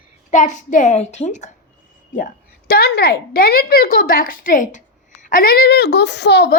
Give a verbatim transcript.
That's there, I think. Yeah. Turn right. Then it will go back straight. And then it will go forward.